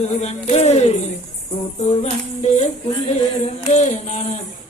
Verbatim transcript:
வண்டு கூட்டு வண்டு புள்ளிருந்து நான்